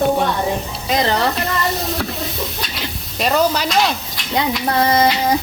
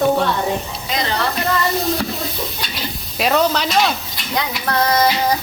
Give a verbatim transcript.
Pero, pero, mano? Yan, ma...